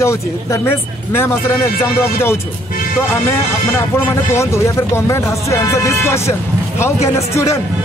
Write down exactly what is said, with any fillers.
that means मे मासरे आम exam देवाक जाऊँ तो आम मैंने आपण मैंने कहतु या फिर government has to answer this question how can a student